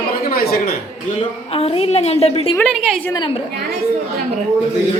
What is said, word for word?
അറിയില്ല, ഞാൻ double T ഇവിടെ എനിക്ക് അയച്ചു തന്ന നമ്പർ.